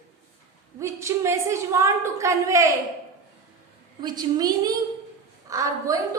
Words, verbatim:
which message you want to convey, which meaning are going to